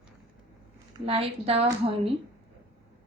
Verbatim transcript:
Live দেওয়া হয়নি।